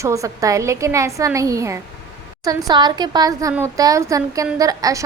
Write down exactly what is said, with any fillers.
हो सकता है, लेकिन ऐसा नहीं है। संसार के पास धन होता है, उस धन के अंदर